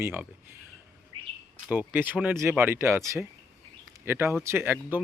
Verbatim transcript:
হবে। তো পেছনের যে বাড়িটা আছে এটা হচ্ছে একদম